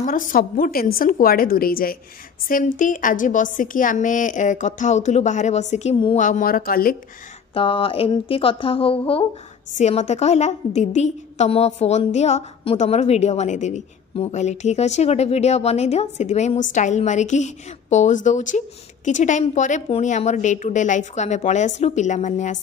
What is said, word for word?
आमर सबू टेंशन कुआडे दूरे जाए। सेमती आज बसिकी आमे कथा होतुलु बाहर बसिकी मु आ मोर कलिग तो एमती कथा हो हो सी मते कहला दीदी तुम फोन दियो मु तुमर वीडियो बनै देबी। मु कहली ठीक अच्छे गोटे वीडियो बनै दियो से मु स्टाइल मारिकी पोज दउची। किछि टाइम परे पुणी आमर डे टू डे लाइफ को आमे पळे आसलु। पिला माने